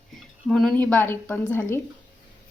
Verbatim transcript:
म्हणून ही बारीक पण झाली.